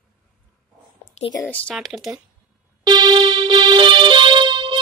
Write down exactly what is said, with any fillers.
ठीक है, तो स्टार्ट करते हैं।